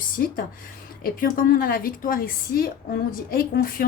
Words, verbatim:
réussite. Et puis comme on a la victoire ici, on nous dit « Aie confiance ».